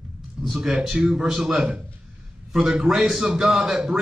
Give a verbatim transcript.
Let's look at two, verse eleven. For the grace of God that brings